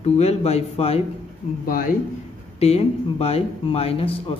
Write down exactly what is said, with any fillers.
twelve by five by ten by minus